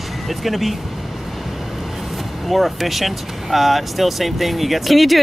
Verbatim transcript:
It's going to be more efficient. Uh, still same thing. You get some Can you do